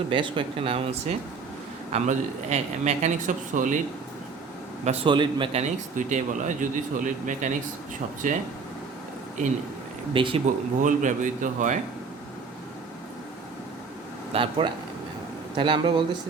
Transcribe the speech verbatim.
বেশ কয়েকটা নাম আছে। আমরা মেকানিক্স অফ সলিড বা সলিড মেকানিক্স দুইটাই বলা হয়। যদি সলিড মেকানিক্স সবচেয়ে ইন বেশি বহুল ব্যবহৃত হয়, তারপর তাহলে আমরা বলতেছি